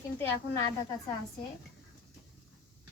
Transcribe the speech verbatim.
কিন্তু এখন আধা কাঁচা আছে।